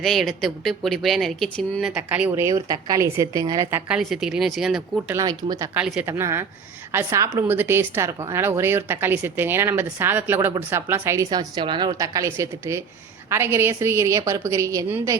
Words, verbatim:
இதை எடுத்து விட்டு பொடி பொடியாக நறுக்கி சின்ன தக்காளி ஒரே ஒரு தக்காளியை சேர்த்துங்க. அதில் தக்காளி சேர்த்துக்கிட்டீங்கன்னு வச்சுக்கோங்க, அந்த கூட்டெல்லாம் வைக்கும்போது தக்காளி சேர்த்தோம்னா அது சாப்பிடும்போது டேஸ்ட்டாக இருக்கும். அதனால் ஒரே ஒரு தக்காளி சேர்த்துங்க. ஏன்னா நம்ம இந்த சாதத்தில் கூட போட்டு சாப்பிட்லாம், சைடிஷாக வச்சு சாப்பிடலாம். அதனால் ஒரு தக்காளியை சேர்த்துட்டு அரைக்கீரையை சிறுகீரையை பருப்பு கறி எந்த